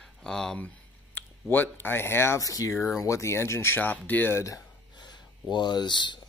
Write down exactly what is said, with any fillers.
Um, what I have here and what the engine shop did was